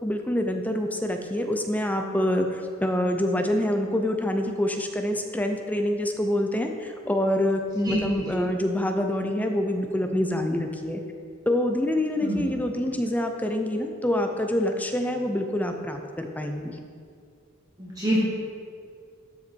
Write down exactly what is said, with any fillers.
तो बिल्कुल निरंतर रूप से रखिए। उसमें आप जो वज़न है उनको भी उठाने की कोशिश करें, स्ट्रेंथ ट्रेनिंग जिसको बोलते हैं, और जी, मतलब जो भागा-दौड़ी है वो भी बिल्कुल अपनी जारी रखिए। तो धीरे-धीरे देखिए ये हुँ। दो तीन चीज़ें आप करेंगी ना, तो आपका जो लक्ष्य है वो बिल्कुल आप प्राप्त कर पाएँगी। जी।